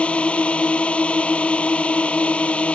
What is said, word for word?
(no speech)